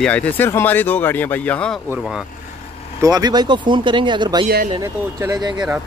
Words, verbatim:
ये आए थे सिर्फ हमारी दो गाड़ियाँ भाई यहाँ और वहाँ। तो अभी भाई को फ़ोन करेंगे, अगर भाई आए लेने तो चले जाएंगे रात